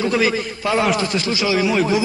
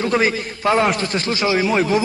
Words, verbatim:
drugovi, hvala vam što ste slušali moj govor.